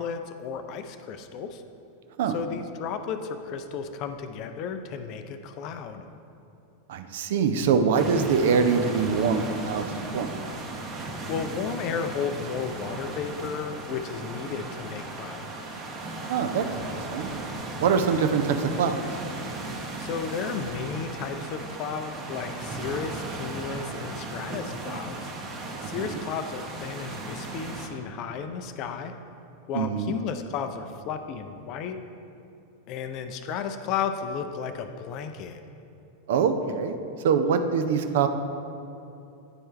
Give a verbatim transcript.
droplets or ice crystals. Huh. So these droplets or crystals come together to make a cloud. I see. So why does the air need to be warm for clouds to form? Well, warm air holds more water vapor, which is needed to make clouds. Oh, that's interesting. What are some different types of clouds? So there are many types of clouds, like cirrus, cumulus, and stratus clouds. Cirrus clouds are thin and wispy, seen high in the sky, while mm. cumulus clouds are fluffy and white, and then stratus clouds look like a blanket. Okay, so what do these clouds